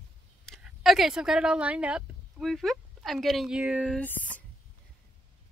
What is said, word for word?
Okay, so I've got it all lined up. Whoop, whoop. I'm gonna use